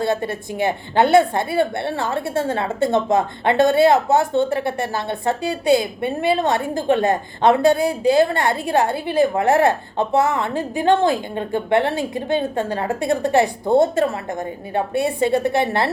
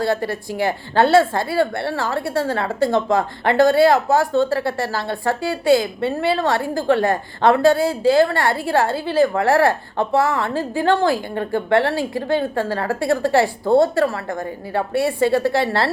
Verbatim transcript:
பாதுகாத்து ரசிங்க. நல்ல சரீர பலன் ஆரோக்கியத்தை வந்து நடத்துங்கப்பா. ஆண்டவரே அப்பா ஸ்தோத்திர கர்த்தர், நாங்கள் சத்தியத்தை மென்மேலும் அறிந்து கொள்ள ஆண்டவரே தேவனை அறிகிற அறிவிலே வளர அப்பா அனுதினமும் எங்களுக்கு பலனின் கிருபையை தந்து நடத்துகிறதுக்காக ஸ்தோத்திரம் ஆண்டவரே. நீர் அப்படியே செய்கிறதுக்காக நன்றி.